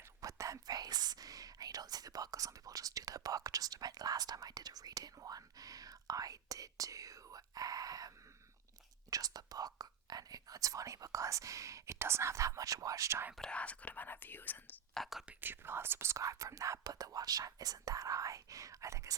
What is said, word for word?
with them face and you don't see the book, because some people just do the book. Just about last time I did a read-in one, I did do um just the book, and it, it's funny because it doesn't have that much watch time, but it has a good amount of views, and a good few people have subscribed from that, but the watch time isn't that high. I think it's